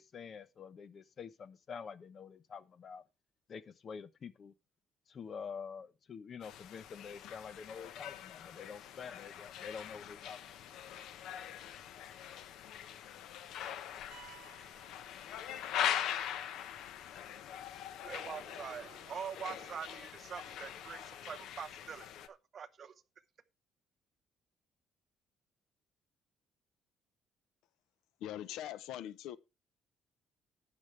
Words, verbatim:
saying. So if they just say something that sound like they know what they're talking about, they can sway the people to uh to you know convince them they sound like they know what they're talking about, but they don't sound they, they don't know what they're talking about. All Watchside needed is something that brings some type of possibility. Yo, the chat funny too.